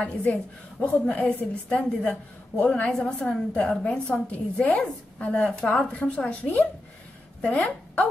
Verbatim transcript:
الازاز واخد مقاس الستاند ده واقول انا عايزه مثلا أربعين سنتي ازاز على في عرض خمسة وعشرين، تمام، او